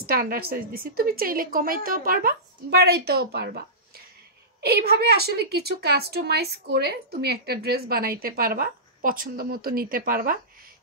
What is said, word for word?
Standard size দিছি, তুমি চাইলে কমাইতেও পারবা বাড়াইতেও পারবা। এইভাবে আসলে কিছু কাস্টমাইজ করে তুমি একটা ড্রেস বানাইতে পারবা, পছন্দ মতো নিতে পারবা।